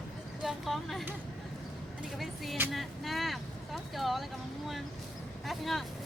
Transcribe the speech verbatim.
เครื่องของนะอันนี้ก็เป็นซีนนะน้ำซอสจอแล้วก็มะม่วงไปพี่น้อง